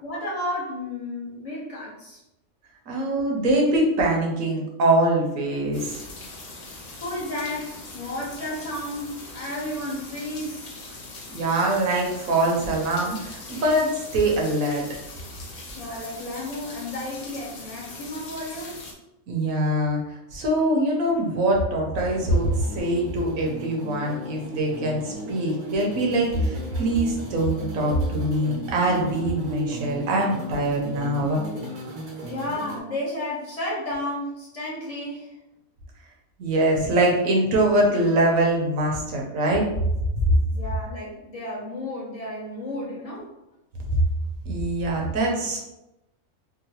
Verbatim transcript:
What about mm, mid cards? Oh, they be panicking always. Who is that? What's that sound? Everyone freeze. Yeah, like false alarm, but stay alert. Yeah, like Lamo, anxiety at maximum for you. Yeah, so you know what tortoise would say to everyone if they can speak? They'll be like, please don't talk to me. I'll be in my shell. I'm tired now. Yeah, they said shut down instantly. Yes, like introvert level master, right? Yeah, like they are mood, they are in mood, you know. Yeah, that's